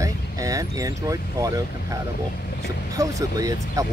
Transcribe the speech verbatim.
and Android Auto compatible. Supposedly it's